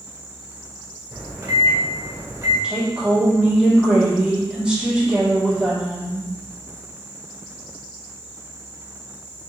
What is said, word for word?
Take cold meat and gravy and stew together with onion.